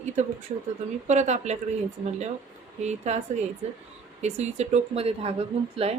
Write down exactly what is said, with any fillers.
इथं बघू शकतो तुम्ही. परत आपल्याकडे घ्यायचं म्हणल्यावर हे इथं असं घ्यायचं. हे सुईचं टोकमध्ये धागा गुंतलाय